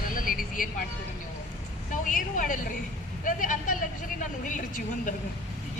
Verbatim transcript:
ಎಲ್ಲ ಲೇಡೀಸ್ ಏನು ಮಾಡ್ತೀರಿ ನೀವು? ನಾವು ಏನೂ ಮಾಡಲ್ರಿ, ಅದೇ ಅಂಥ ಲಕ್ಸುರಿ ನಾನು ನೋಡಿಲ್ರಿ ಜೀವನದಾಗ.